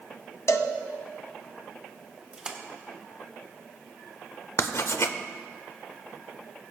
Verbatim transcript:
(no speech)